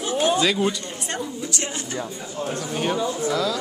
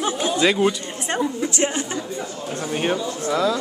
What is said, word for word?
Sehr gut. Ist auch gut, ja. Ja. Was haben wir hier? Ah.